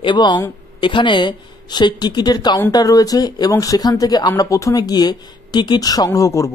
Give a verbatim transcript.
এবং এখানে সেই টিকিটের কাউন্টার রয়েছে এবং সেখান থেকে আমরা প্রথমে গিয়ে টিকিট সংগ্রহ করব।